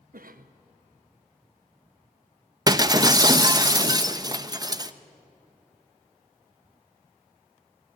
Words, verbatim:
(no speech)